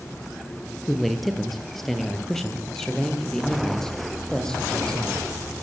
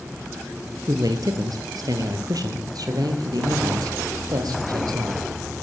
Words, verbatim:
He lay tipping in a cushion surrounding the island for a long while.